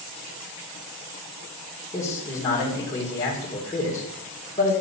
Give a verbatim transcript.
This is not an ecclesiastical treatise, but